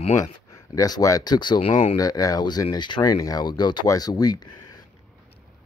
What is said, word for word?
a month. That's why it took so long that I was in this training. I would go twice a week